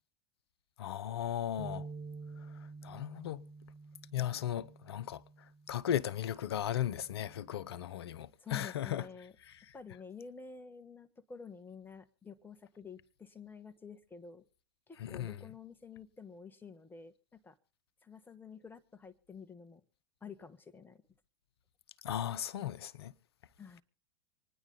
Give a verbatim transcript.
ああ、なるほど。いや、その、なんか、隠れた魅力があるんですね、福岡の方にも。そうですね。やっぱりね、有名なところにみんな旅行先で行ってしまいがちですけど、結う構どこのん。お店に行っても美味しいので、なんか探さずにフラッと入ってみるのもありかもしれないです。ああ、そうですね。はい。